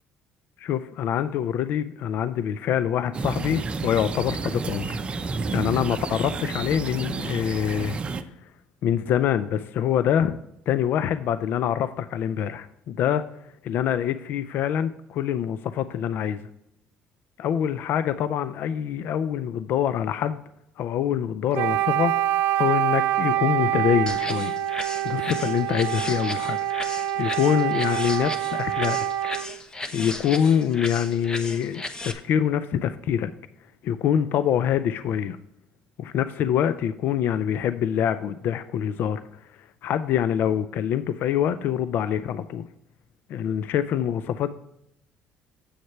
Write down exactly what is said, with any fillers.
شوف أنا عندي already أنا عندي بالفعل واحد صاحبي ويعتبر صديق عمري، يعني أنا ما اتعرفتش عليه من آه، من زمان، بس هو ده تاني واحد بعد اللي أنا عرفتك عليه امبارح، ده اللي أنا لقيت فيه فعلا كل المواصفات اللي أنا عايزها. أول حاجة طبعا أي أول ما بتدور على حد أو أول ما بتدور على صفة هو إنك يكون متدين شوية، ده الصفة اللي أنت عايزها فيه أول حاجة. يكون يعني نفس أخلاقك، يكون يعني تفكيره نفس تفكيرك، يكون طبعه هادي شوية، وفي نفس الوقت يكون يعني بيحب اللعب والضحك والهزار، حد يعني لو كلمته في أي وقت يرد عليك على طول. يعني شايف المواصفات